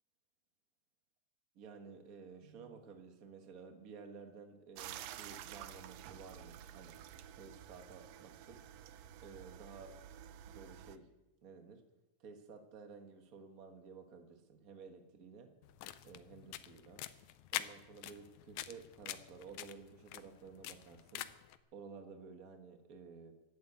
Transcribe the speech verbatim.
Yani e, şuna bakabilirsin mesela bir yerlerden e, su damlaması var mı? Hani tesisata bakıp e, daha böyle şey ne denir? Tesisatta herhangi bir sorun var mı diye bakabilirsin. Hem elektriğine e, hem de suyuna. Ondan sonra böyle köşe taraflara, odaların köşe taraflarına bakarsın. Oralarda böyle hani e,